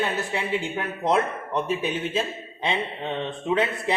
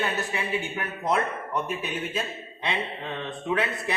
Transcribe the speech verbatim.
understand the different fault of the television, and uh, students can